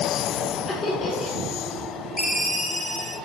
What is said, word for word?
(no speech)